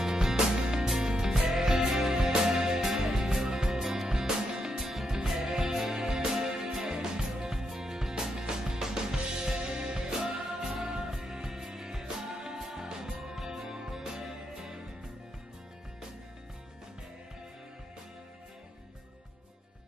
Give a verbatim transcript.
(no speech)